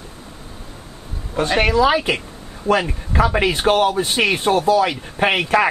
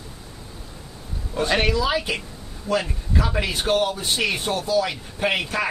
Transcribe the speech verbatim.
Because they like it when companies go overseas to avoid paying tax.